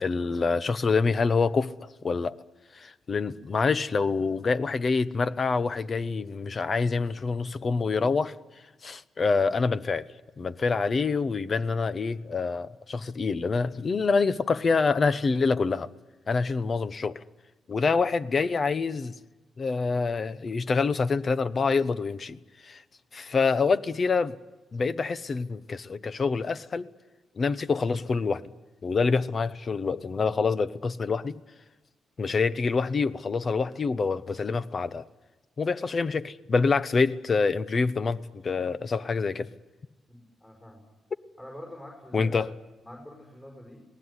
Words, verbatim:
الشخص اللي قدامي هل هو كفء ولا لا. لان معلش لو جاي واحد جاي يتمرقع، واحد جاي مش عايز يعمل شغل نص كم ويروح، آه انا بنفعل بنفعل عليه ويبان ان انا ايه، آه شخص تقيل. لان انا لما تيجي تفكر فيها انا هشيل الليله كلها، انا هشيل معظم الشغل. وده واحد جاي عايز آه يشتغل له ساعتين ثلاثه اربعه يقبض ويمشي. فاوقات كتيره بقيت بحس ان كس- كشغل اسهل ان انا امسكه واخلصه كله لوحدي. وده اللي بيحصل معايا في الشغل دلوقتي، ان انا خلاص بقيت في قسم لوحدي، المشاريع بتيجي لوحدي وبخلصها لوحدي وبسلمها في ميعادها، وما بيحصلش اي مشاكل. بل بالعكس بقيت امبلوي اوف ذا مانث باسهل حاجه زي كده. انا فاهم. انا برضو معاك في وانت؟ ال... معاك برضو في النقطه دي.